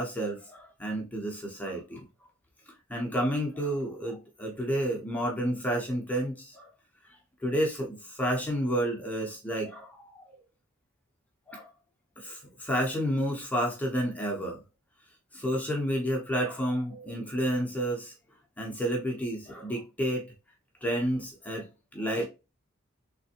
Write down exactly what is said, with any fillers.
ourselves and to the society. And coming to uh, uh, today, modern fashion trends. Today's fashion world is like f- fashion moves faster than ever. Social media platform, influencers, and celebrities dictate trends at light